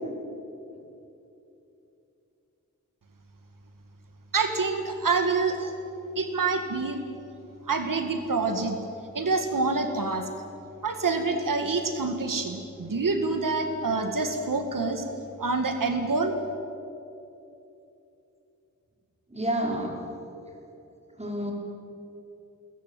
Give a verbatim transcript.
I think I will, it might be, I break the project into a smaller task and celebrate uh, each completion. Do you do that? Uh, just focus on the end goal? Yeah. Uh,